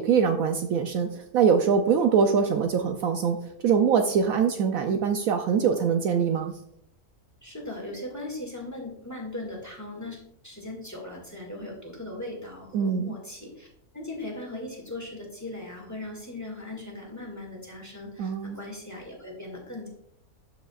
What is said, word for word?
可以让关系变深。那有时候不用多说什么就很放松，这种默契和安全感一般需要很久才能建立吗？是的，有些关系像慢慢炖的汤，那时间久了，自然就会有独特的味道和默嗯，契。安静陪伴和一起做事的积累啊，会让信任和安全感慢慢的加深，那关啊。系啊也会变得更